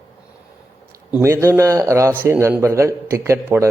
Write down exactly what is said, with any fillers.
மிதுன ராசி நண்பர்கள் டிக்கெட் போட